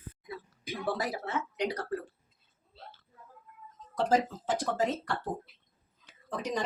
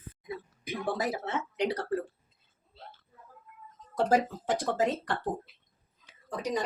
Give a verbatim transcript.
బొంబాయి రవ్వ రెండు కప్పులు, కొబ్బరి పచ్చి కొబ్బరి కప్పు, ఒకటిన్నర